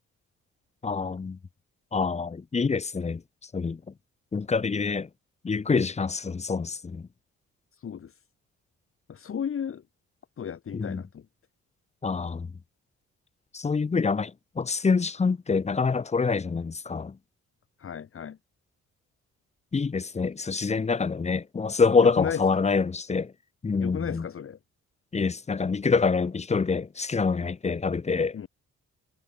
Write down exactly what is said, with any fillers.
あーあー、いいですね。一人。文化的で、ゆっくり時間過ごせそうですね。そうです。そういうことをやってみたいなうん。と思って。ああ、そういうふうにあんまり落ち着ける時間ってなかなか取れないじゃないですか。はいはい。いいですね。そう、自然の中でね、もうスマホとよかもくないですか？触らないようにして。うよくないですん。かそれ？いいです。なんか肉とか焼いて一人で好きなもの焼いて食べて、うん